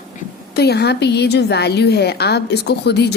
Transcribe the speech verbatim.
तो यहाँ पे ये जो वैल्यू है आप इसको खुद ही